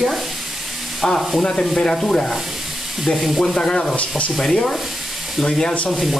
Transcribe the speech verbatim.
a una temperatura de cincuenta grados o superior. Lo ideal son cincuenta